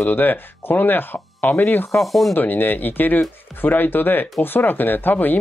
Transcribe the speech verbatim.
ことで、このね、アメリカ本土にね、行けるフライトで、おそらくね、多分